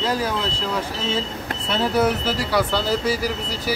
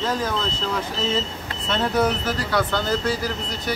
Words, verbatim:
Gel yavaş yavaş eğil. Seni de özledik Hasan. Epeydir bizi çek.